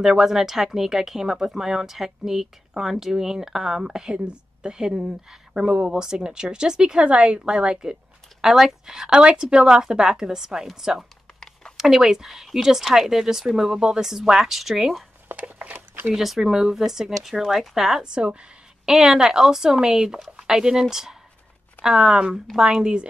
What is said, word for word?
There wasn't a technique. I came up with my own technique on doing um, a hidden, the hidden removable signatures, just because I, I like it. I like, I like to build off the back of the spine. So anyways, you just tie, they're just removable. This is wax string. So you just remove the signature like that. So, and I also made, I didn't um, bind these